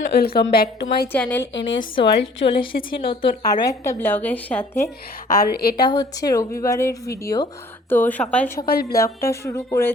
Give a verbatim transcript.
Welcome back to my channel NS world. চলে এসেছি নতুন আরও একটা ব্লগের সাথে। আর এটা হচ্ছে রবিবারের ভিডিও। তো সকাল সকাল ব্লগটা শুরু করে